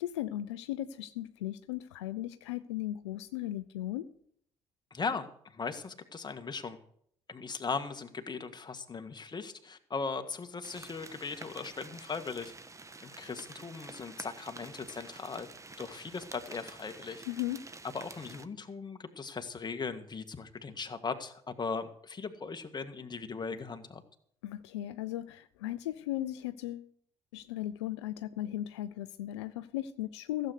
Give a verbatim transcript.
Gibt es denn Unterschiede zwischen Pflicht und Freiwilligkeit in den großen Religionen? Ja, meistens gibt es eine Mischung. Im Islam sind Gebet und Fasten nämlich Pflicht, aber zusätzliche Gebete oder Spenden freiwillig. Im Christentum sind Sakramente zentral, doch vieles bleibt eher freiwillig. Mhm. Aber auch im Judentum gibt es feste Regeln, wie zum Beispiel den Schabbat, aber viele Bräuche werden individuell gehandhabt. Okay, also manche fühlen sich ja zwischen Religion und Alltag mal hin und her gerissen, wenn einfach Pflichten mit Schule